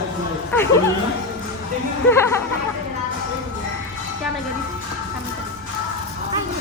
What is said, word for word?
क्या मैं गरीब